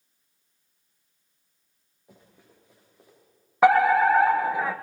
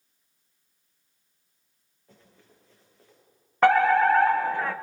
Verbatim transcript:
(no speech)